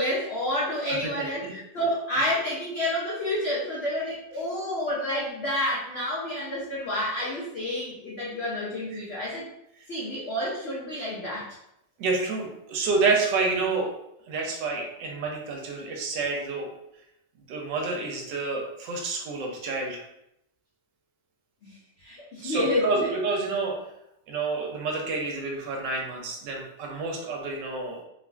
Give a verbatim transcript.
place or to anyone else. So I am taking care of the future. So they were like, oh, like that. Now we understood why are you saying that you are nurturing future. I said, see, we all should be like that. Yes, true. So that's why, you know, that's why in many cultures it's said though the mother is the first school of the child. So because Yes. because you know you know the mother carries the baby for nine months, then for most of the you know